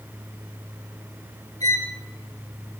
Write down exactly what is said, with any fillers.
(no speech)